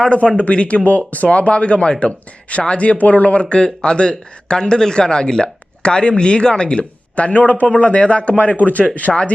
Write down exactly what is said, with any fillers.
Card fund പിരിക്കുമ്പോൾ സ്വാഭാവികമായിട്ടും ഷാജിയെപ്പോലുള്ളവർക്ക് അത് കണ്ടു നിൽക്കാനാകില്ല. കാര്യം ലീഗാണെങ്കിലും തന്നോടൊപ്പമുള്ള നേതാക്കന്മാരെക്കുറിച്ച് ഷാജി